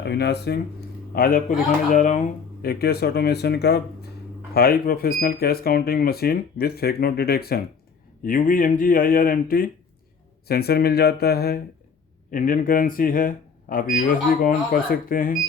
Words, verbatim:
अविनाश सिंह। आज आपको दिखाने जा रहा हूँ ए के एस ऑटोमेशन का high professional cash counting machine with fake note detection. You V M G I R M T sensor मिल जाता है, इंडियन करेंसी है, आप यू एस बी काउंट कर सकते हैं।